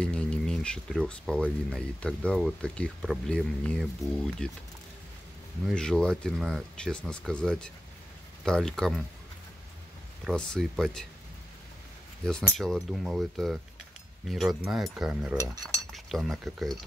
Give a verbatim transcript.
не меньше трех с половиной, и тогда вот таких проблем не будет. Ну и желательно, честно сказать, тальком просыпать. Я сначала думал, это не родная камера, что-то она какая-то